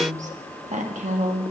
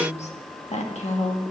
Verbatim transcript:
Thank you.